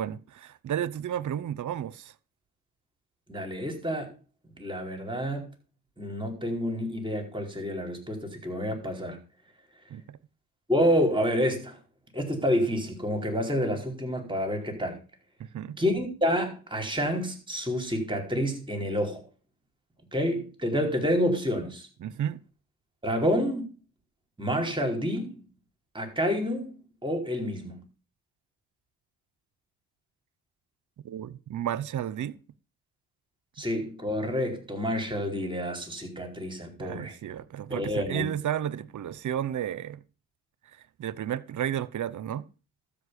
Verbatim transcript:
Bueno, dale tu última pregunta, vamos. Dale, esta, la verdad, no tengo ni idea cuál sería la respuesta, así que me voy a pasar. Wow, a ver, esta. Esta está difícil, como que va a ser de las últimas para ver qué tal. Ujú. ¿Quién da a Shanks su cicatriz en el ojo? ¿Ok? Te, te- te tengo opciones. Ujú. ¿Dragón, Marshall D, Akainu o él mismo? Uy, Marshall D. Sí, correcto. Marshall D le da su cicatriz al Ay, pobre. sí, me acuerdo. Porque se- Bien, él ahí. estaba en la tripulación de, del primer rey de los piratas, ¿no?